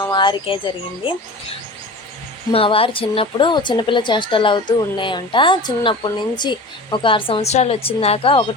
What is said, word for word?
వారికే జరిగింది. మా వారు చిన్నప్పుడు చిన్నపిల్ల చేష్టలు అవుతూ ఉన్నాయంట. చిన్నప్పటి నుంచి ఒక ఆరు సంవత్సరాలు వచ్చిందాక ఒక